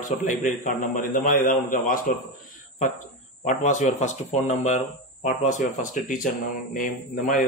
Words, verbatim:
WhatsApp library card number இந்த மாதிரி ஏதாவது உங்களுக்கு WhatsApp first what was your first phone number, what was your first teacher name இந்த மாதிரி